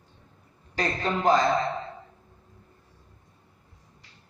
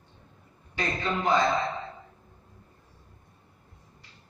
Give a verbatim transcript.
एक्कावन्न बाय